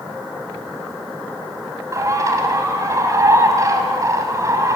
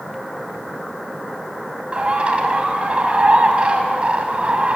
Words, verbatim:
(no speech)